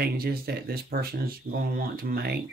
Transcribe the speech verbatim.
changes that this person is going to want to make.